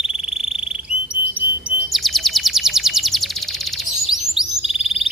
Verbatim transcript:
(no speech)